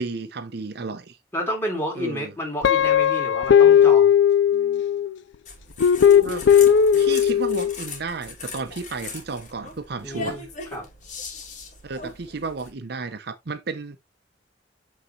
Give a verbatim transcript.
ดีทำดีอร่อยแล้วต้องเป็น walk in ไหมมัน walk in ได้ไหมพี่หรือว่ามันต้องจองพี่คิดว่า walk in ได้แต่ตอนพี่ไปพี่จองก่อนเพื่อความชัวร์ครับเออแต่พี่คิดว่า walk in ได้นะครับมันเป็น